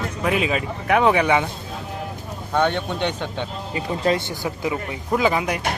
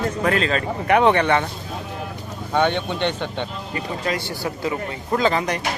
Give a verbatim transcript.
भरेली गाडी काय भाव गेला दादा? हा एकोणचाळीस सत्तर एकोणचाळीसशे सत्तर रुपये. कुठला कांदा आहे?